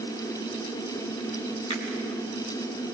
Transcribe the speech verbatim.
(no speech)